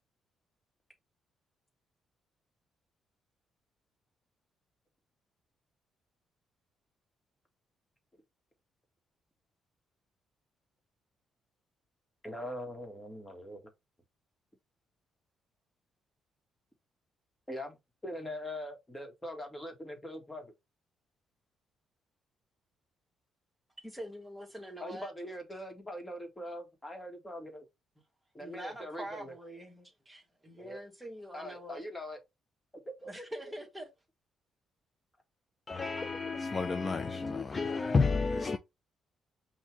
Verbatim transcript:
No, no. Yeah, I'm sitting there. Uh, the song I've been listening to is funny. You said you were listening to oh, what? You about to hear it, Doug. You probably know this song. I heard this song in a that Not a probably. Guarantee you I know uh, it. Oh, you know it. It's one of them nights, you know.